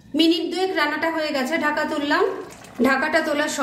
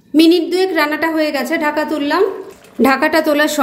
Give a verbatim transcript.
Minute দুয়েক রান্নাটা হয়ে গেছে, ঢাকা তুললাম। ঢাকাটা তোলার